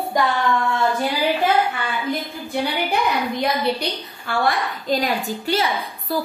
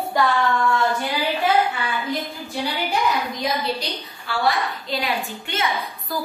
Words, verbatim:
the generator, uh, electric generator, and we are getting our energy. Clear? So